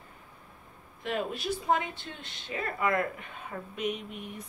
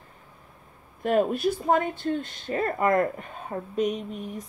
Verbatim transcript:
that we just wanted to share our our babies